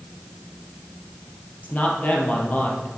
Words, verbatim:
It's not them on mine.